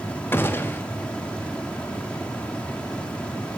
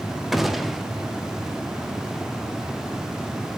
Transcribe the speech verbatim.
(no speech)